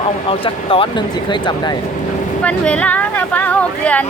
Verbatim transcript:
เอาเอาจักตอนหนึ่งสิเคยจำได้วันเวลาเปล่าเปลี่ยน